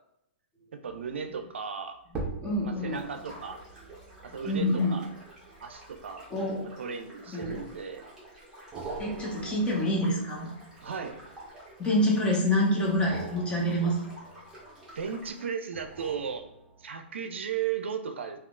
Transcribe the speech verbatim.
やっぱ胸とか、うんまあ、背中とか、あと腕とか、うん、足とかトレーニングしてるので。え、ちょっと聞いてもいいですか？はい。ベンチプレス何キロぐらい持ち上げれますか？ベンチプレスだとひゃくじゅうごとかです。